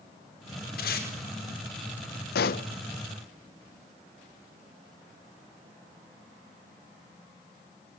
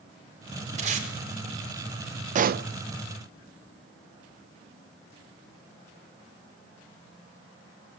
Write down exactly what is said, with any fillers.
(no speech)